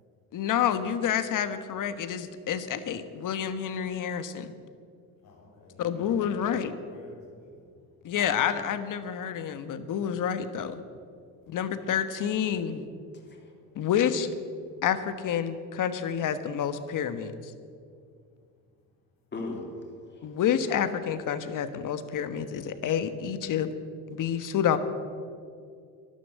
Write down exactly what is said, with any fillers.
No, you guys have it correct. It is it's A. William Henry Harrison. So Boo was right. Yeah, I, I've never heard of him, but Boo was right though. Number thirteen. Which African country has the most pyramids? Which African country has the most pyramids? Is it A, Egypt, B, Sudan?